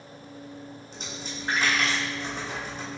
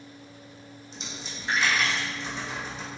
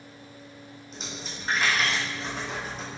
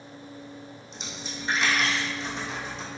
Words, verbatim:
(no speech)